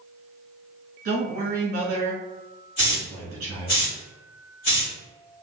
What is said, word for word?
"Don't worry, mother," replied the child.